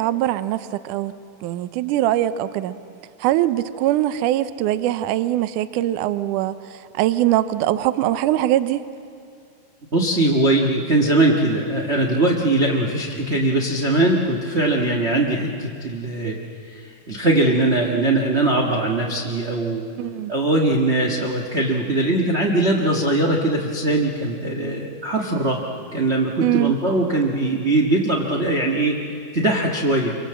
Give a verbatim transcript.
تعبر عن نفسك أو يعني تدي رأيك أو كده، هل بتكون خايف تواجه أي مشاكل أو أي نقد أو حكم أو حاجة من الحاجات دي؟ بُصّي، هو ي كان زمان كده، أ أنا دلوقتي لأ، ما فيش الحكاية دي، بس زمان كنت فعلًا يعني عندي حتّة ال الخجل إن أنا إن أنا إن أنا أعبّر عن نَفْسي أو إمم. أو أواجه الناس أو أتكلّم وكده، لإن كان عندي لدغة صغيّرة كده في لساني كان آآ حرف الراء، كان لمّا كنت إمم. بانطقه كان بي بي بيطلع بطريقة يعني إيه، تضحّك شوية.